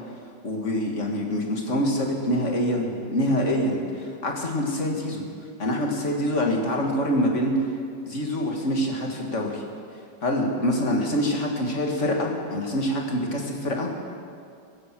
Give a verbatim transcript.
ويعني مش مستواه مش ثابت نهائيا نهائيا عكس احمد السيد زيزو. يعني احمد السيد زيزو يعني تعالى نقارن ما بين زيزو وحسين الشحات في الدوري. هل مثلا حسين الشحات كان شايل فرقه؟ يعني حسين الشحات كان بيكسب فرقه؟